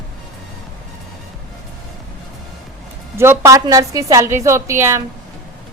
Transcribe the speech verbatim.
जो पार्टनर्स की सैलरीज होती हैं